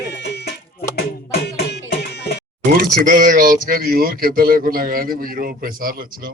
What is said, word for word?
ఊరు చిన్నదే కావచ్చు కానీ ఈ ఊరికి ఎంత లేకున్నా కానీ ఇరవై ముప్పై సార్లు వచ్చినాం.